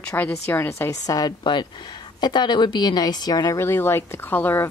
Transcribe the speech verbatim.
Tried this yarn, as I said, but I thought it would be a nice yarn. I really like the color of